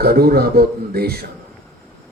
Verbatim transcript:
కరువు రాబోతుంది దేశం.